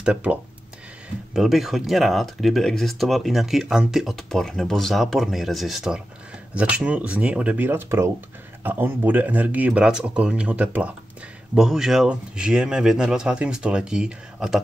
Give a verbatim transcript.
teplo. Byl bych hodně rád, kdyby existoval i nějaký antiodpor nebo záporný rezistor. Začnu z něj odebírat proud a on bude energii brát z okolního tepla. Bohužel žijeme v dvacátém prvním století a tak